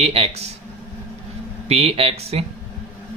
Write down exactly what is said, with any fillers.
P X P X